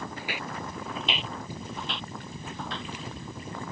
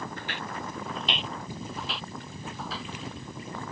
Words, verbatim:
(no speech)